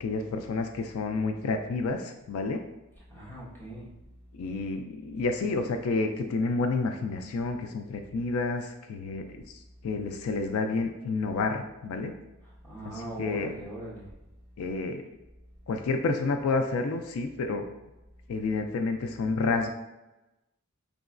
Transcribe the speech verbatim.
aquellas personas que son muy creativas, ¿vale? Ah, ok. Y, y así, o sea, que, que tienen buena imaginación, que son creativas, que, que les- se les da bien innovar, ¿vale? Así Ah, órale, que órale. eh, cualquier persona puede hacerlo, sí, pero evidentemente son rasgos